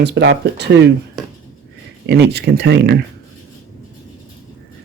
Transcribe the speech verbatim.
but I put two in each container.